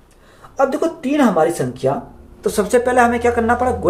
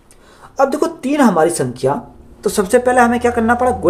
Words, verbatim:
अब देखो तीन हमारी संख्या, तो सबसे पहले हमें क्या करना पड़ा,